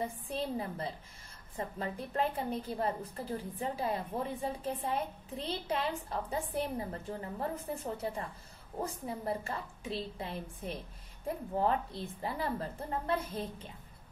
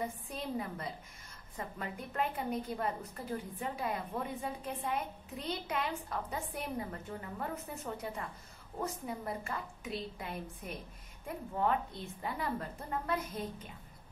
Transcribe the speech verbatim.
The same number. सब multiply करने के बाद उसका जो रिजल्ट आया वो रिजल्ट कैसा है, three times of the same number. जो नंबर उसने सोचा था उस नंबर का थ्री टाइम्स है। Then what is the number, तो नंबर है क्या।